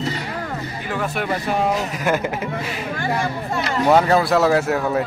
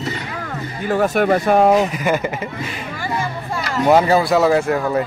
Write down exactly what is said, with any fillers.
কি লগাইছ বাই চাও মহান গামোচা লগাইছে এফালে